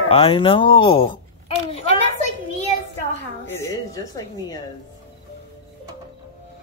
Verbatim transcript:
I know. And, and that's like Mia's dollhouse. It is just like Mia's.